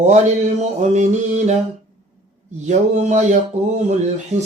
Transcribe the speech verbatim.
وَلِلْمُؤْمِنِينَ يَوْمَ يَقُومُ الْحِسَابُ